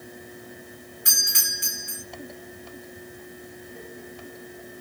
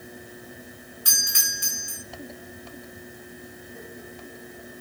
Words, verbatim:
(no speech)